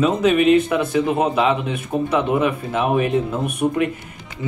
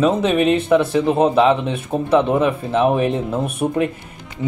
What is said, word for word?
não deveria estar sendo rodado neste computador, afinal ele não supre